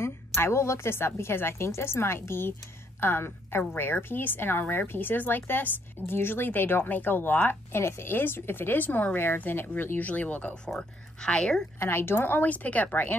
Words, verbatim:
I will look this up because I think this might be um, a rare piece, and on rare pieces like this, usually they don't make a lot, and if it is if it is more rare, then it really usually will go for higher. And I don't always pick up bright